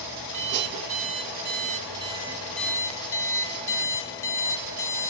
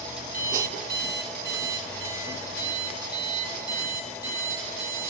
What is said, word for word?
(no speech)